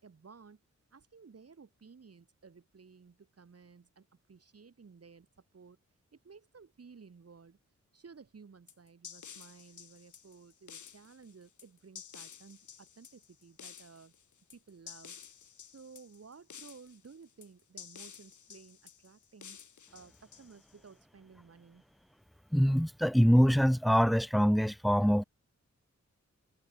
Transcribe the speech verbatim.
a bond, asking their opinions, uh, replying to comments, and appreciating their support. It makes them feel involved. Show the human side, your smile, your efforts, your challenges. It brings the authen- authenticity that uh, people love. So, what role do you think the emotions play in attracting uh, customers without spending money? Mm, the emotions are the strongest form of